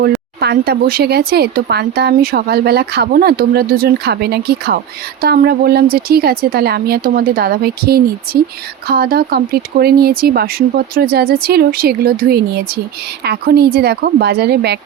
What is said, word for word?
বলল পান্তা বসে গেছে, তো পান্তা আমি সকালবেলা খাবো না, তোমরা দুজন খাবে নাকি খাও। তো আমরা বললাম যে ঠিক আছে, তাহলে আমি আর তোমাদের দাদাভাই খেয়ে নিচ্ছি। খাওয়া দাওয়া কমপ্লিট করে নিয়েছি, বাসনপত্র যা যা ছিল সেগুলো ধুয়ে নিয়েছি। এখন এই যে দেখো বাজারে ব্যাগ